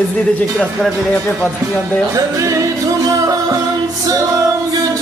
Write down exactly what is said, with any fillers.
İzleyecekler, askara bile yapıyor, patron yanında yok.